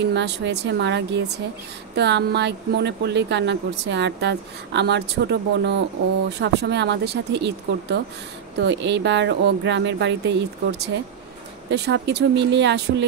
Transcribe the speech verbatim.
তিন মাস হয়েছে মারা গিয়েছে। তো আম্মা মনে পড়লেই কান্না করছে। আর তার আমার ছোট বোনও ও সবসময় আমাদের সাথে ঈদ করতো, তো এইবার ও গ্রামের বাড়িতে ঈদ করছে। তো সব কিছু মিলিয়ে আসলে